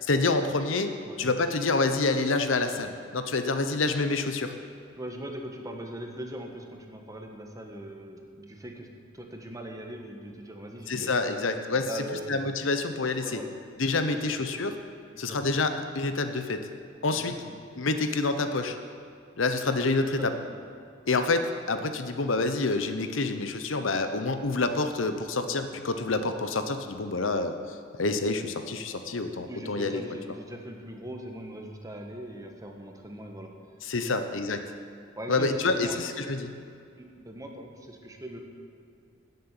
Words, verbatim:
C'est-à-dire en premier, tu vas pas te dire vas-y allez là je vais à la salle. Non, tu vas te dire vas-y là je mets mes chaussures. Ouais, je vois de quoi tu parles. Bah, j'allais te le dire en plus quand tu m'as parlé de la salle, euh, du fait que toi tu as du mal à y aller, de te dire vas-y. C'est ça, exact. Ouais, c'est plus la motivation pour y aller. C'est déjà mets tes chaussures, ce sera déjà une étape de fait. Ensuite, mets tes clés dans ta poche. Là, ce sera déjà une autre étape. Et en fait, après tu te dis bon bah vas-y, euh, j'ai mes clés, j'ai mes chaussures, bah au moins ouvre la porte pour sortir. Puis quand tu ouvres la porte pour sortir, tu te dis bon bah là, euh, allez ça y est, je suis sorti, je suis sorti, autant, autant y aller quoi, tu vois. J'ai déjà fait le plus gros, c'est bon, il me reste juste à aller et à faire mon entraînement et voilà. C'est ça, exact. Ouais, ouais, mais tu vois, et c'est ce que je me dis. Moi, c'est ce que je fais le